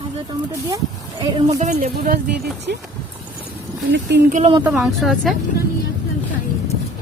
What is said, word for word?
ভাজা টমেটো দিয়ে এর মধ্যে আমি লেবু রস দিয়ে দিচ্ছি। মানে তিন কিলো মতো মাংস আছে।